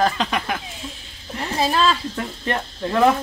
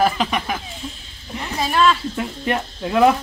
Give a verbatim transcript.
Này nó. Tiện, để cho nó.